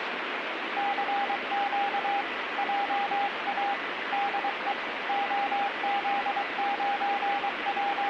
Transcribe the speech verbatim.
(no speech)